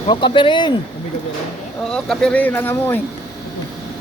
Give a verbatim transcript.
O, kape rin. Oo, kape rin ang amoy.